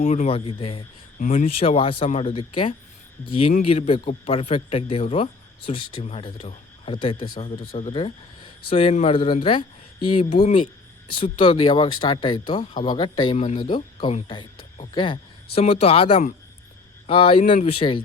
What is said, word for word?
ಪೂರ್ಣವಾಗಿದೆ. ಮನುಷ್ಯ ವಾಸ ಮಾಡೋದಕ್ಕೆ ಹೆಂಗಿರಬೇಕು ಪರ್ಫೆಕ್ಟಾಗಿ ದೇವರು ಸೃಷ್ಟಿ ಮಾಡಿದ್ರು. ಅರ್ಥ ಐತೆ ಸಹೋದರ ಸಹೋದರ. ಸೊ ಏನು ಮಾಡಿದ್ರು ಅಂದರೆ ಈ ಭೂಮಿ ಸುತ್ತೋದು ಯಾವಾಗ ಸ್ಟಾರ್ಟ್ ಆಯಿತೋ ಆವಾಗ ಟೈಮ್ ಅನ್ನೋದು ಕೌಂಟ್ ಆಯಿತು. ಓಕೆ. ಸೊ ಮತ್ತು ಆದಾಮ್ ಇನ್ನೊಂದು ವಿಷಯ ಹೇಳ್ತೀನಿ.